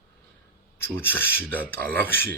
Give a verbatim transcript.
ჭუცხში და ტალახში